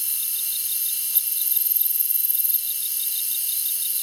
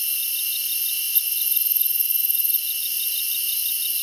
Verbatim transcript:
(no speech)